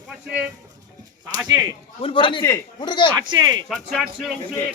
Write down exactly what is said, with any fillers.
पाचशे सहाशे आठशे सातशे आठशे नऊशे